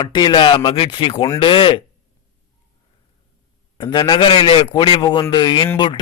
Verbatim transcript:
மட்டிலா மகிழ்ச்சி கொண்டு அந்த நகரிலே குடி புகுந்து இன்புற்று